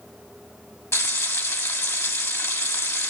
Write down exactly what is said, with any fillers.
(no speech)